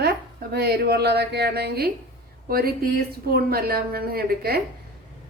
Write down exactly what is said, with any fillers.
അപ്പോൾ എരിവുള്ളതൊക്കെ ആണെങ്കിൽ ഒരു ടീസ്പൂൺ നല്ലെണ്ണ എടുക്കുക.